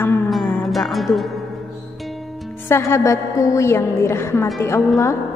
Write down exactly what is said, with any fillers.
Amma ba'du. Sahabatku yang dirahmati Allah,